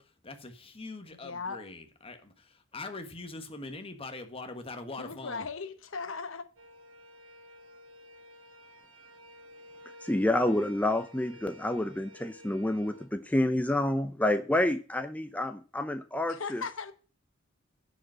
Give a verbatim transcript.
That's a huge upgrade. Yeah. I, I refuse to swim in any body of water without a waterfall. Right? See, y'all would have lost me because I would have been chasing the women with the bikinis on. Like, wait, I need, I'm, I'm an artist.